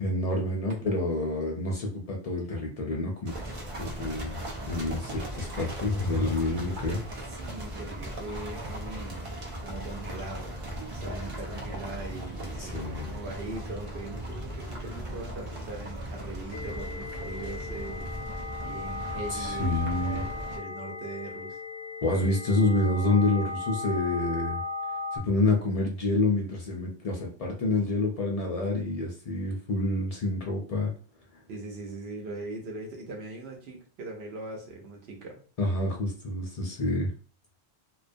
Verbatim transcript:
enorme, ¿no? Pero no se ocupa todo el territorio, ¿no? Como en, en ciertas partes de la misma, yo creo. Sí, pero que fue muy como congelado, o sea, en congelada y sí. Como bajito, que no puedo estar en carrerita con el frío ese y en sí. El norte de Rusia. ¿O has visto esos videos donde los rusos se, se ponen a comer hielo mientras se meten, o sea, parten el hielo para nadar y así full sin ropa? Sí, sí, sí, sí, sí, lo he visto, lo he visto. Y también hay una chica que también lo hace, una chica. Ajá, justo, justo, sí.